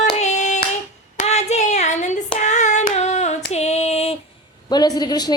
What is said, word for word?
રે આજે આનંદ સાનો છે. બોલો શ્રી કૃષ્ણ.